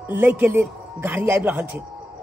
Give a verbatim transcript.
लैके लेल गाड़ी आबि रहल छै।